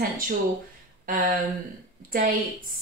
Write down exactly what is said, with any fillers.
potential um, dates,